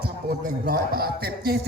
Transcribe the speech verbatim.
ทำบุญหนึ่งร้อยบาทสิบยี่สิบ